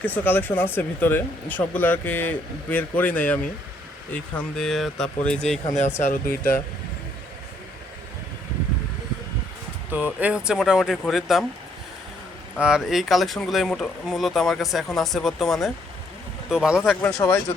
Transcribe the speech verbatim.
কিছু কালেকশন আছে ভিতরে, সবগুলো আর কি বের করি নাই আমি এইখান দিয়ে। তারপরে এই যে এইখানে আছে আরও দুইটা। তো এই হচ্ছে মোটামুটি ঘড়ির দাম। আর এই কালেকশনগুলোই মূলত আমার কাছে এখন আছে বর্তমানে। তো ভালো থাকবেন সবাই।